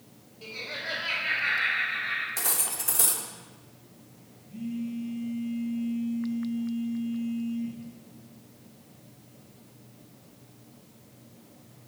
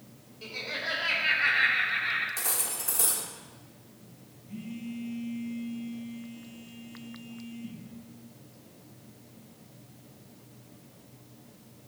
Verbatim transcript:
(no speech)